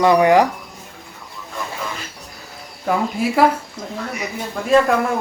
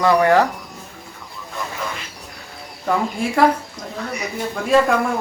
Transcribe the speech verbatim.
ਹੋਇਆ ਕੰਮ ਠੀਕ ਆ ਵਧੀਆ ਵਧੀਆ ਕੰਮ